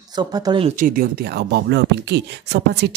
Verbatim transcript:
sofa ତଳେ ଲୁଚେଇ ଦିଅନ୍ତି ଆଉ ବବଲୁ ଆଉ ପିଙ୍କି ସୋଫା ସିଟ୍